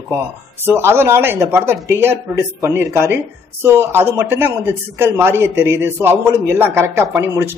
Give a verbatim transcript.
So அதனால இந்த படத்தை டிஆர் ப்ரொடியூஸ் பண்ணிருக்காரு. சோ அது மட்டும் தான் கொஞ்சம் சிக்கல் மாதிரியே தெரியுது. சோ அவங்களும் எல்லாம் கரெக்டா பண்ணி முடிச்சு